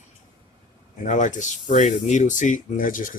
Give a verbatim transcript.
And I like to spray the needle seat, and that just